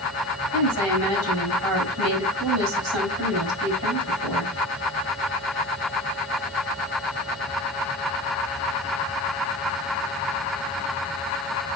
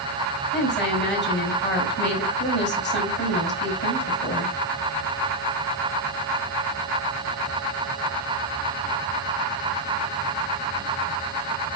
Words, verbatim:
Hence I imagine in part may the coolness of some criminals be accounted for.